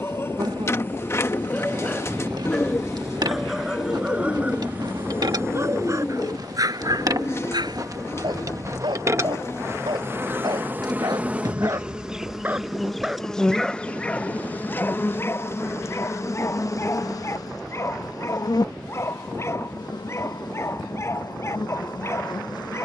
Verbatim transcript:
(no speech)